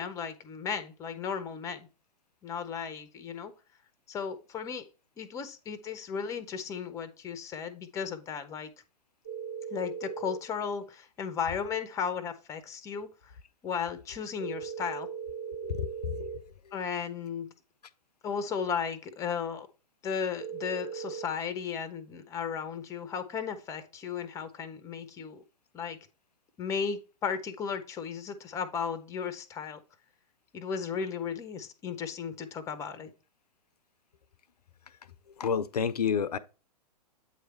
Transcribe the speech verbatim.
them like men, like normal men, not like, you know. So for me, it was it is really interesting what you said because of that, like like the cultural environment, how it affects you while choosing your style, and also like uh, the the society and around you, how can affect you and how can make you like make particular choices about your style. It was really really is- interesting to talk about it. Well, thank you. I,